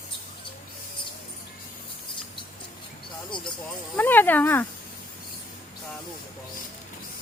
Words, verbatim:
มันเห็นยังอ่ะ